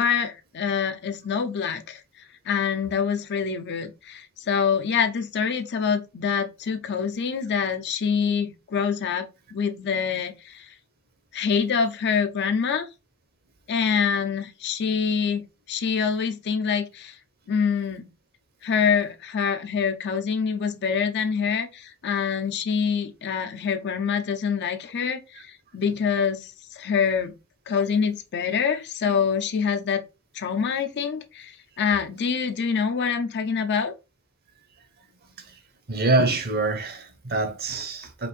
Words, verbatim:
uh, is no black, and that was really rude. So yeah, the story it's about that two cousins that she grows up with the hate of her grandma, and she she always think like mm, her her her cousin was better than her, and she uh, her grandma doesn't like her because her cousin is better, so she has that trauma, I think. Uh, do you do you know what I'm talking about? Yeah, sure. That that